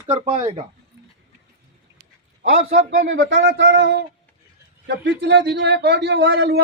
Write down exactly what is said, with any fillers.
कर पाएगा। आप सबको मैं बताना चाह रहा हूं कि पिछले दिनों एक ऑडियो वायरल हुआ